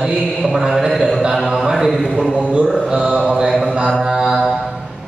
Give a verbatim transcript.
Tapi kemenangannya tidak bertahan lama, dia dipukul mundur uh, oleh tentara